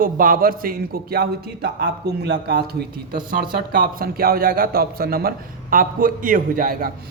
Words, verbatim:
तो बाबर से इनको क्या हुई थी, तो आपको मुलाकात हुई थी। तो सड़सठ का ऑप्शन क्या हो जाएगा, तो ऑप्शन नंबर आपको ए हो जाएगा।